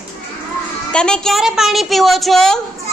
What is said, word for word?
તમે ક્યારે પાણી પીવો છો?